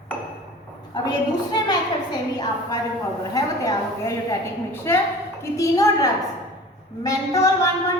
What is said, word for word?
अब ये दूसरे मेथड से भी आपका जो पाउडर है वो तैयार हो गया यूटैटिक मिक्सचर की तीनों ड्रग्स मेंथोल वन